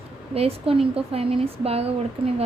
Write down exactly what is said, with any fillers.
వేసుకొని ఇంకో five minutes బాగా ఉడకనివ్వాలి.